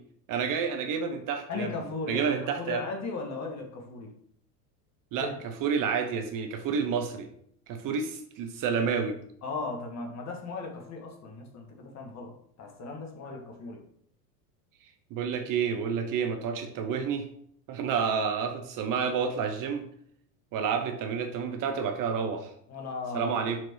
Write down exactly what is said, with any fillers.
انا جاي انا جايبها من تحت يا أنهي ابني، انا كافوري؟ جايبها من تحت الكافوري يا ابني. العادي ولا وائل الكافوري؟ لا، كافوري العادي يا زميلي، كافوري المصري، كافوري الس- السلماوي. اه طب ما ما ده اسمه وائل الكافوري اصلا يا اسطى، انت كده فاهم غلط، بتاع السلام ده اسمه وائل الكافوري. بقول لك ايه بقول لك ايه ما تقعدش تتوهني. انا هاخد السماعه يابا واطلع الجيم والعب لي التمرين التمرين بتاعتي وبعد كده اروح. وانا السلام عليكم.